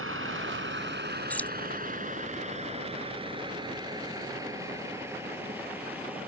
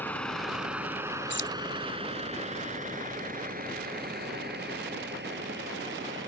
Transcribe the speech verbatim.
(no speech)